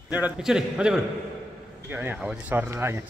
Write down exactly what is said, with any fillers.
एउटा एकचोटि अझै बरु के भने हावा चाहिँ सर यहाँ